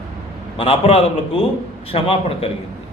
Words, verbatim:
మన అపరాధములకు క్షమాపణ కలిగింది.